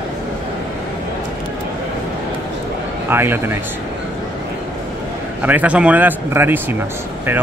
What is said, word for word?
Ahí lo tenéis. A ver, estas son monedas rarísimas, pero